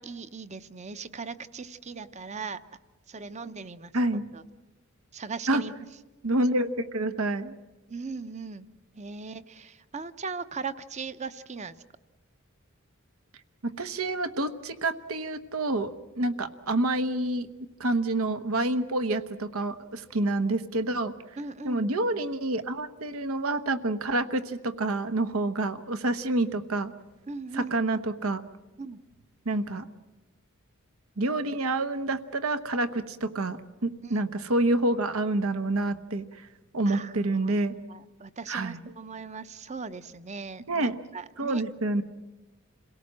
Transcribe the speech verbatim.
いい、いいですね。私、辛口好きだから、あそれ飲んでみます、はい。今度。探してみあ、ます。飲んでみてください。うんうん。えー、あのちゃんは辛口が好きなんですか？私はどっちかっていうと、なんか甘い感じのワインっぽいやつとか好きなんですけど、うんうん。でも料理に合わせるのは多分辛口とかの方がお刺身とかうんうん。魚とかうんなんか料理に合うんだったら辛口とかんうん。なんかそういう方が合うんだろうなって思ってるんで、あ、私もはい。そう思います。そうですね。なんかね、そうね、ですよね。